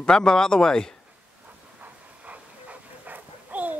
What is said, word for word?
Rambo, out the way.